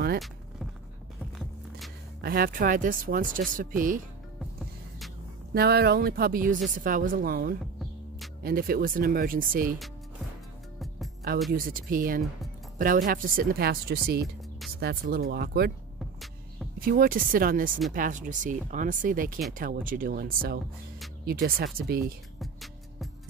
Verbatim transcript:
on it. I have tried this once just for pee. Now I would only probably use this if I was alone, and if it was an emergency I would use it to pee in, but I would have to sit in the passenger seat, so that's a little awkward. If you were to sit on this in the passenger seat, honestly they can't tell what you're doing, so you just have to be